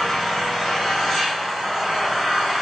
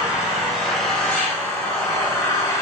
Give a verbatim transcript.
(no speech)